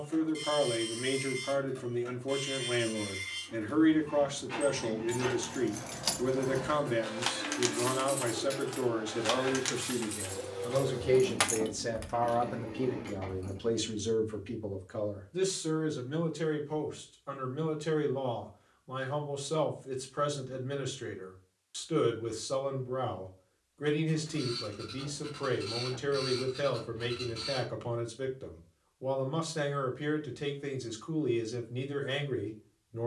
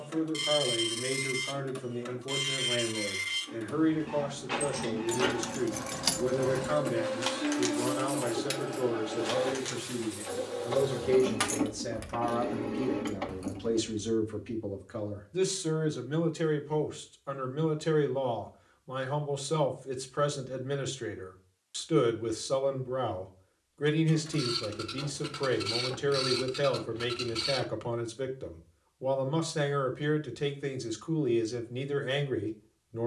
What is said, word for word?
further parley, the Major parted from the unfortunate landlord and hurried across the threshold into the street, whither the combatants, who had gone out by separate doors, had already preceded him. On those occasions, they had sat far up in the peanut gallery, the place reserved for people of color. This, sir, is a military post, under military law. My humble self, its present administrator, stood with sullen brow, gritting his teeth like a beast of prey momentarily withheld from making attack upon its victim, while the mustanger appeared to take things as coolly as if neither angry